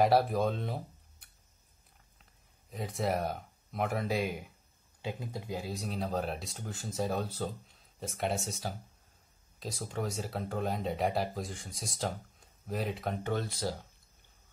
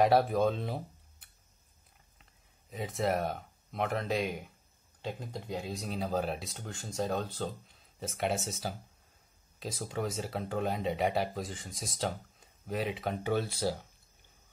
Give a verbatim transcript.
SCADA, we all know it's a modern day technique that we are using in our distribution side also, the SCADA system. Okay, supervisory control and data acquisition system, where it controls uh,